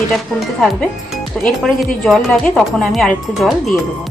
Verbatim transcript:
এটা ফুলতে থাকবে। তো এরপরে যদি জল লাগে তখন আমি আরেকটু জল দিয়ে দেবো।